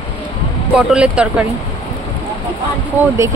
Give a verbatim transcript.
পটলের তরকারি। ও দেখে